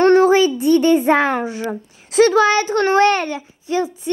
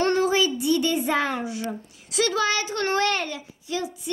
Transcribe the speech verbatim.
On aurait dit des anges. Ce doit être Noël, firent-ils.